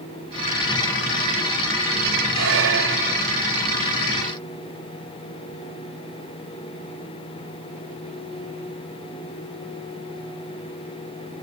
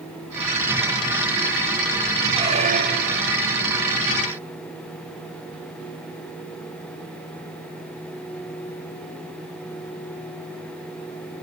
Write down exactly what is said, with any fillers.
(no speech)